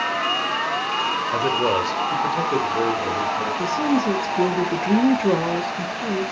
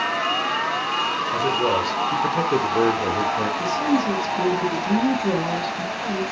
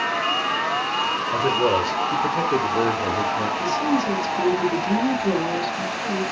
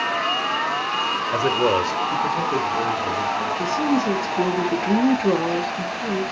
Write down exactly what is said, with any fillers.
As it was, he protected the bird by his head. "Besides, it's cold at the dewdrops.